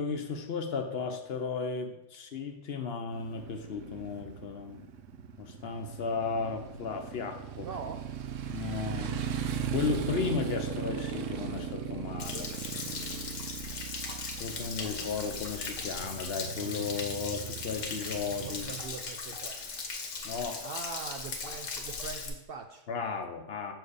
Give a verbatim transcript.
Ho visto su è stato Asteroid City, ma non mi è piaciuto molto, era abbastanza fla- fiacco. No? No. Quello prima di Asteroid City non è stato male. Questo non mi ricordo come si chiama, dai, quello tutti gli episodi. No. Ah, The French, The French Dispatch. Bravo, ah.